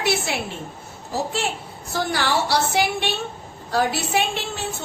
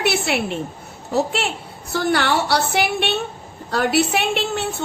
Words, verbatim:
descending. Okay, so now ascending, uh, descending means